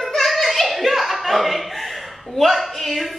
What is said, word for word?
What is